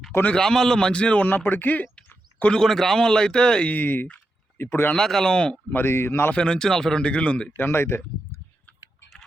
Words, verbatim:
కొన్ని గ్రామాల్లో మంచినీళ్ళు ఉన్నప్పటికీ కొన్ని కొన్ని గ్రామాల్లో అయితే ఈ ఇప్పుడు ఎండాకాలం మరి నలభై నుంచి నలభై రెండు డిగ్రీలు ఉంది ఎండ అయితే.